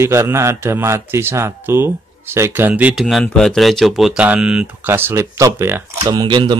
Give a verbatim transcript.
Karena ada mati satu, saya ganti dengan baterai copotan bekas laptop ya. Atau mungkin teman